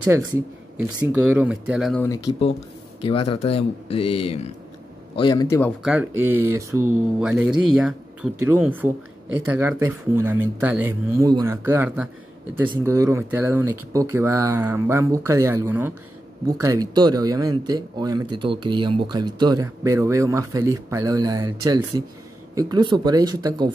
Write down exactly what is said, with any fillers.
Chelsea, el cinco de oro me esté hablando de un equipo que va a tratar de, de obviamente va a buscar eh, su alegría, su triunfo. Esta carta es fundamental, es muy buena carta. Este cinco de oro me está hablando de un equipo que va, va en busca de algo, ¿no? Busca de victoria, obviamente. Obviamente todo quería en busca de victoria, pero veo más feliz para el lado del Chelsea. Incluso por ahí ellos están con